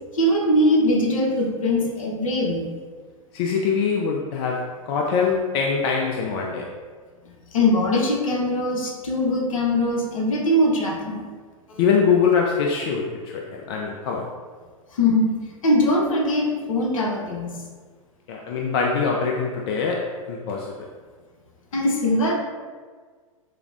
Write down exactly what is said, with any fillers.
He would leave digital footprints everywhere. C C T V would have caught him ten times in one day. And border check cameras, tool booth cameras, everything would track him. Even Google Maps history would betray him. I mean, come on. And don't forget phone tower pins. Yeah, I mean, Bundy operating today, impossible. And the silver